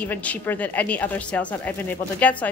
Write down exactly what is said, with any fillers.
even cheaper than any other sales that I've been able to get. So I